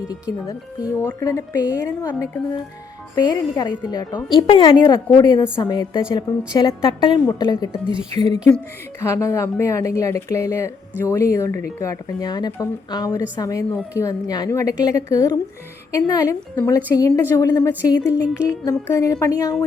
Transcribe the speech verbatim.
ഇരിക്കുന്നത്. ഈ ഓർക്കിഡിൻ്റെ പേരെന്ന് പറഞ്ഞിരിക്കുന്നത് പേരെനിക്കറിയത്തില്ല കേട്ടോ. ഇപ്പം ഞാൻ ഈ റെക്കോർഡ് ചെയ്യുന്ന സമയത്ത് ചിലപ്പം ചില തട്ടലും മുട്ടലും കിട്ടുന്നിരിക്കുമായിരിക്കും. കാരണം അത് അമ്മയാണെങ്കിൽ അടുക്കളയിൽ ജോലി ചെയ്തുകൊണ്ടിരിക്കുക കേട്ടോ. അപ്പം ഞാനപ്പം ആ ഒരു സമയം നോക്കി വന്ന് ഞാനും അടുക്കളയിലൊക്കെ കയറും. എന്നാലും നമ്മൾ ചെയ്യേണ്ട ജോലി നമ്മൾ ചെയ്തില്ലെങ്കിൽ നമുക്ക് അതിനൊരു പണിയാവും